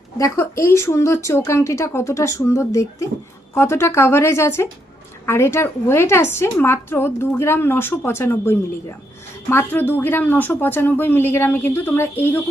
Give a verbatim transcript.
দেখো এই সুন্দর চোখ আংটিটা কতটা সুন্দর দেখতে, কতটা কভারেজ আছে। আর এটার ওয়েট আসছে মাত্র দু গ্রাম নশো পঁচানব্বই মিলিগ্রাম। মাত্র দু গ্রাম নশো পঁচানব্বই মিলিগ্রামে কিন্তু তোমরা এইরকম